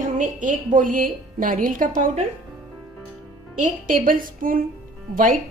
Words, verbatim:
हमने एक बोलिए नारियल का पाउडर, एक टेबलस्पून व्हाइट